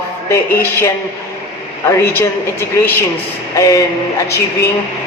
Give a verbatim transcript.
the Asian region integrations and achieving